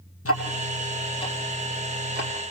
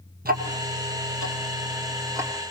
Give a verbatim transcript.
(no speech)